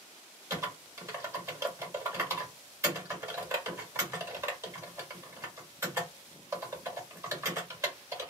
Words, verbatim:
(no speech)